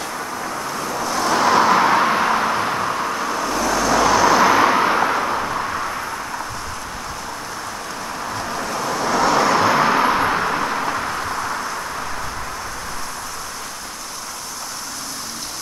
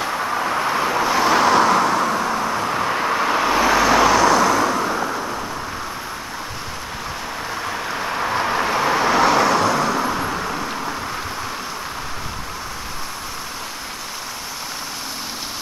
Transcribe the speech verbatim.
(no speech)